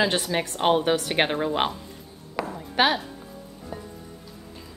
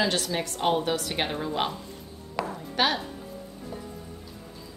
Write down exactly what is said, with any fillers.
And just mix all of those together real well, like that.